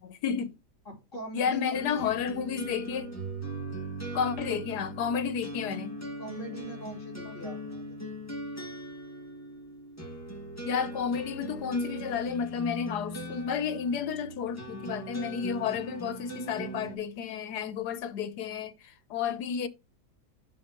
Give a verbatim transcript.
यार मैंने ना हॉरर मूवीज देखी है। कॉमेडी देखी है, हाँ कॉमेडी देखी है मैंने। कॉमेडी में कौन सी देखी आपने? यार कॉमेडी में तो कौन सी भी चला ले, मतलब मैंने हाउसफुल, मतलब ये इंडियन तो चल छोड़ की बात है, मैंने ये हॉरर में प्रोसेस के सारे पार्ट देखे हैं, हैंगओवर सब देखे हैं। और भी ये